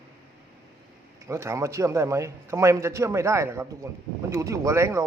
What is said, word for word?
แล้วถามว่าเชื่อมได้ไหมทำไมมันจะเชื่อมไม่ได้ล่ะครับทุกคนมันอยู่ที่หัวแรงเรา